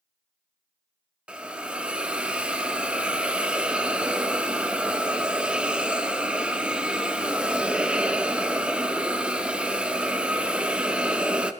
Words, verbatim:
(no speech)